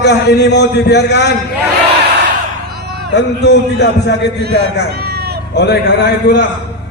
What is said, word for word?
Apakah ini mau dibiarkan? Ya. Tentu tidak bisa dibiarkan. Oleh karena itulah